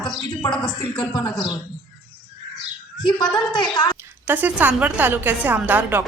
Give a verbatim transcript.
किती पडत असतील कल्पना करत ही बदलते का. तसेच चांदवड तालुक्याचे आमदार डॉ